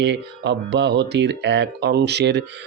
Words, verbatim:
অব্যাহতির এক অংশের